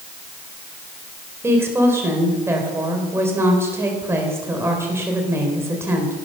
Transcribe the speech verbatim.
The expulsion, therefore, was not to take place till Archie should have made his attempt.